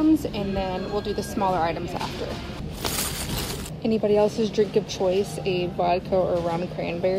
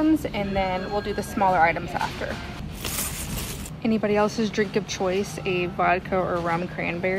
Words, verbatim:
and then we'll do the smaller items after. Anybody else's drink of choice, a vodka or rum cranberry?